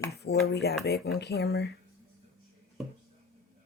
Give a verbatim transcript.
before we got back on camera.